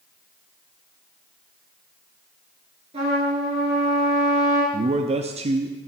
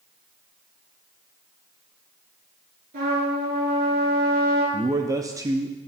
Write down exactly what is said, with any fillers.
You are thus to